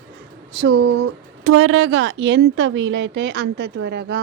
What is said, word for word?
so త్వరగా ఎంత వీలైతే అంత త్వరగా